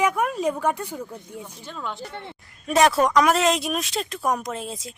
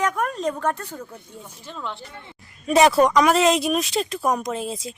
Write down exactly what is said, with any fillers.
এখন লেবু কাটতে শুরু করে দিয়েছি। দেখো আমাদের এই জিনিসটা একটু কম পড়ে গেছে,